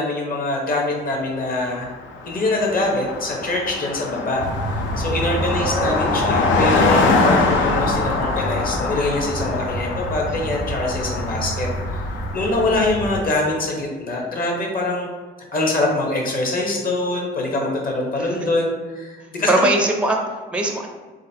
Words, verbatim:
yung mga gamit namin na hindi na nagagamit sa church dyan sa baba. So in-organize namin siya. Kaya yung sila organize. Nilagay niya sa isang malaking eco bag, ganyan, tsaka sa isang basket. Nung nawala yung mga gamit sa gitna, grabe parang ang sarap mag-exercise doon, pwede ka magtatalon-talon doon. Di kasi Pero maisip mo, ah, maisip mo,